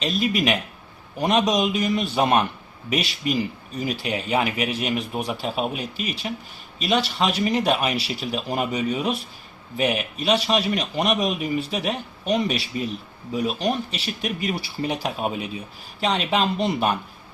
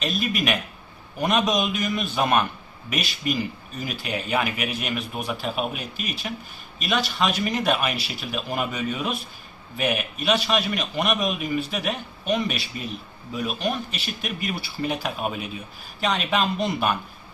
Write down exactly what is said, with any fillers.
elli bine ona böldüğümüz zaman beş bin üniteye yani vereceğimiz doza tekabül ettiği için ilaç hacmini de aynı şekilde ona bölüyoruz. Ve ilaç hacmini ona böldüğümüzde de on beş bil bölü on eşittir bir buçuk mile tekabül ediyor. Yani ben bundan